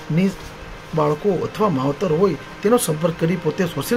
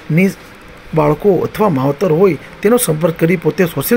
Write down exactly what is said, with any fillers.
ની બાળકો અથવા માવતર હોય તેનો સંપર્ક કરી પોતે સોશિયલ